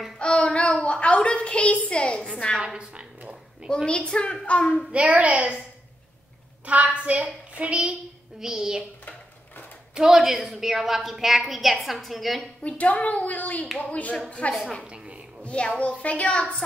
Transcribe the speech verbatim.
Oh no, we're out of cases it's now. Fine, it's fine. We'll, we'll need some, um, there it is. Toxicity V. Told you this would be our lucky pack. We get something good. We don't know really what we we'll should put in. Something. Yeah, we'll figure out something.